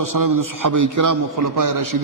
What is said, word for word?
وسلم د صحابه کرام او خلفای راشدین